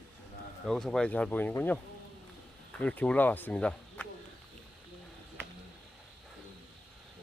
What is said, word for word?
여기서 봐야 잘 보이는군요. 이렇게 올라왔습니다.